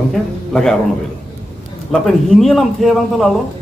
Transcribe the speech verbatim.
Lagay araw na bilo. Lapen hinialam te bang talalo.